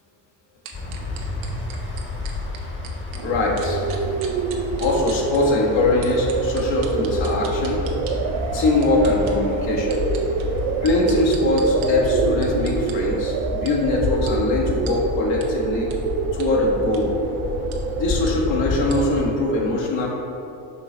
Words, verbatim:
Right. Also, sports encourages social interaction, teamwork, and communication. Playing team sports helps students make friends, build networks, and learn to work collectively toward a goal. This social connection also improves emotional